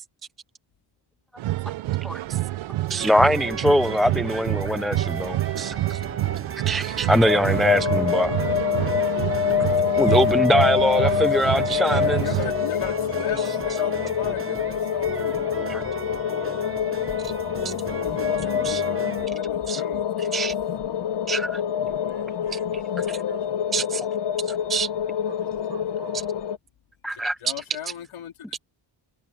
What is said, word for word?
No, I ain't even trolling. I think New England win that shit though. I know y'all ain't asking me, but with open dialogue, I figure I'll chime in. Josh Allen coming to the